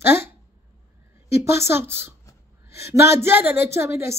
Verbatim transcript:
Eh? He pass out. Now there they tell me they